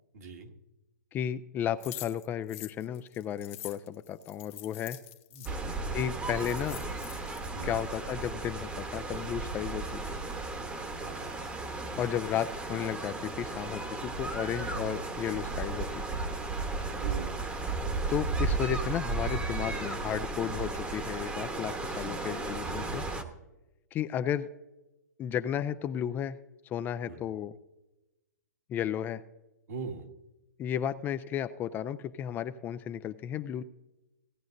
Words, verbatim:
जी। कि लाखों सालों का इवोल्यूशन है उसके बारे में थोड़ा-सा बताता हूँ और वो है कि पहले ना क्या होता था जब दिन होता था तब ब्लू स्काईज़ होती थी और जब रात होने लग जाती थी, शाम होती थी तो ऑरेंज और येलो स्काईज़ होती थी। जी। तो इस वज़ह से ना हमारे दिमाग में हार्ड कोड हो चुकी है ये बात लाखों सालों के इवोल्यूशन से कि अगर जगना है तो ब्लू है, सोना है हुँ। तो येलो है। ओह! ये बात मैं इसलिए आपको बता रहा हूँ क्योंकि हमारे फ़ोन से निकलती हैं ब्लू